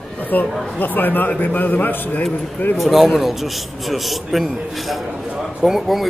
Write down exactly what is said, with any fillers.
I thought Lafayette might have been man of the match today. It was incredible. Phenomenal. Just, just been when we, when we